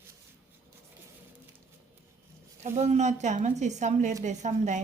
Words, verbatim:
ถ้าเบิ่งเนาะจ้ะมันสิสำเร็จได้ซ้ำใด